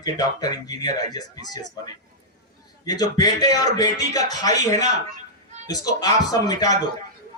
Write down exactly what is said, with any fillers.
के doctor, engineer, I A S, P C S बने। ये जो बेटे और बेटी का खाई है ना, इसको आप सब मिटा दो।